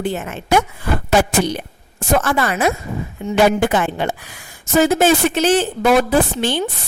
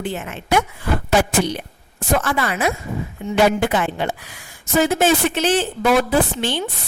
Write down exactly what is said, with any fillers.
ചെയ്യാനായിട്ട് പറ്റില്ല. സോ അതാണ് രണ്ട് കാര്യങ്ങൾ. സോ ഇത് ബേസിക്കലി ബോത്ത് ദിസ് മീൻസ്